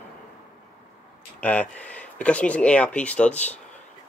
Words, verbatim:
Uh, because I'm using A R P studs,